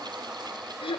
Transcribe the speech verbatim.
(no speech)